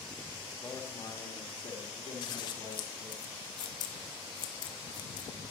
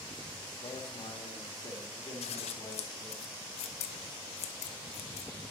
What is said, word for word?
Both mine and